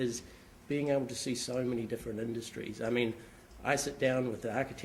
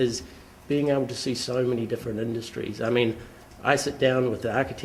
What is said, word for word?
is being able to see so many different industries. I mean, I sit down with the architect